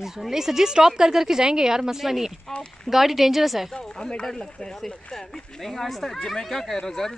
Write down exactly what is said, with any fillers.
नहीं सर जी स्टॉप कर करके जाएंगे यार, मसला नहीं है, गाड़ी डेंजरस है, हमें डर लगता है ऐसे। नहीं आज तक मैं क्या कह रहा हूँ